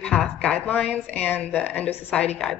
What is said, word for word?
path guidelines and the Endo Society guidelines.